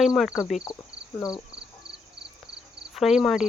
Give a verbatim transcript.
Fry ಮಾಡ್ಕೋಬೇಕು ನಾವು. Fry ಮಾಡಿ